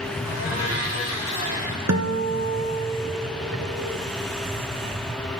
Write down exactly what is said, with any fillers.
(no speech)